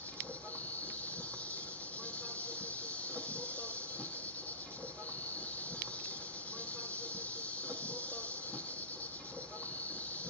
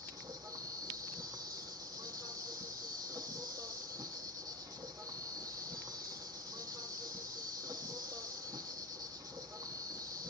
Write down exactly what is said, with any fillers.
(no speech)